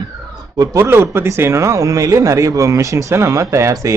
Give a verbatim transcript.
ஒரு பொருளை உற்பத்தி செய்யணும்னா உண்மையிலேயே நிறைய மிஷின்ஸை நம்ம தயார் செய்ய